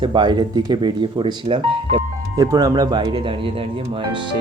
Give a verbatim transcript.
বাইরের দিকে বেরিয়ে পড়েছিলাম। এরপর আমরা বাইরে দাঁড়িয়ে দাঁড়িয়ে মায়ের সেই